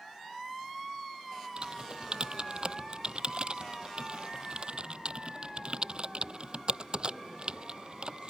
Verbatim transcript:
(no speech)